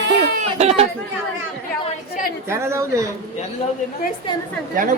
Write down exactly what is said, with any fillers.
त्याला जाऊ दे त्याला जाऊ दे ना